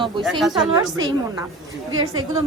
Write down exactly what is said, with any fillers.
Same salwar same ওড়না। Viewers এগুলো